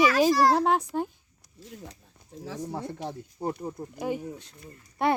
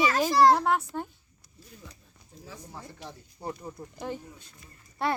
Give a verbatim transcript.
এই ঝোলা মাছ নাই মাছের গা দি ওট ওট ওট তাই